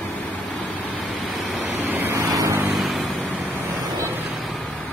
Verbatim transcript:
(no speech)